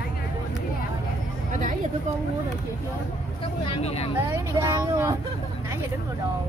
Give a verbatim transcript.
Nãy giờ tụi con mua được gì chưa? Có bữa ăn không? Ê, này đi ăn luôn. Nãy giờ đứng ngồi đồ.